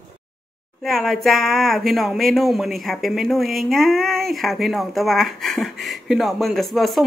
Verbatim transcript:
แล้วละจ้าพี่น้องเมนูมื้อนี้ค่ะเป็นเมนูง่ายๆค่ะพี่น้องแต่ว่าพี่น้องเบิ่งก็สิว่าส่ง